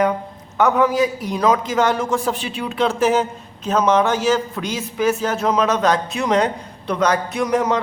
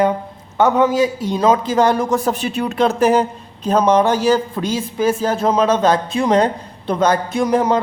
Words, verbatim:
अब हम ये ई नॉट की वैल्यू को सब्स्टिट्यूट करते हैं कि हमारा ये फ्री स्पेस या जो हमारा वैक्यूम है, तो वैक्यूम में हमारा